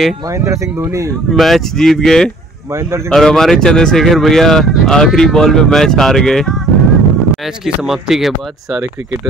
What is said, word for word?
Mahendra Singh Dhoni match जीत गए महेंद्र सिंह और हमारे चंद्रशेखर भैया आखिरी बॉल में मैच हार गए। मैच की समाप्ति के बाद सारे क्रिकेटर